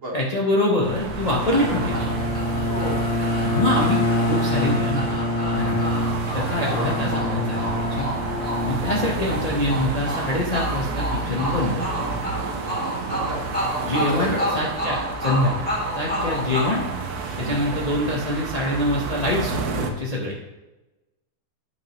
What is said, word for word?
बरं. त्याच्याबरोबर ती वापरली पण तिने. मग आम्ही खूप सारी त्याचा एवढा तास आवाज आहे. मग त्यासाठी आमचा नियम होता साडे सात वाजता किचन बंद. जेवण सातच्या संध्याकाळी सातच्या जेवण त्याच्यानंतर दोन तासांनी साडे नऊ वाजता लाईट्स सुरू करायचे सगळे.